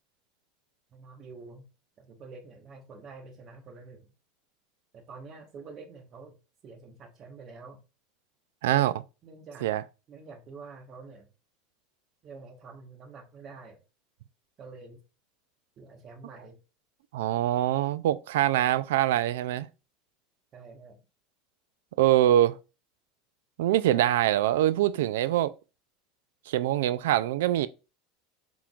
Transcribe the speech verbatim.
มาบิวกับซูเปอร์เล็กเนี่ยได้คนได้ไปชนะคนละหนึ่งแต่ตอนเนี้ยซูเปอร์เล็กเนี่ยเขาเสียเข็มขัดแชมป์ไปแล้วอ้าวเนื่องจากเสียเนื่องจากที่ว่าเขาเนี่ยเรื่องไหนทำน้ำหนักไม่ได้ก็เลยเสียแชมป์ไปอ๋อพวกค่าน้ำค่าอะไรใช่ไหมใช่ครับเออมันไม่เสียดายเหรอวะเออพูดถึงไอ้พวกเข็มของเข็มขัดมันก็มี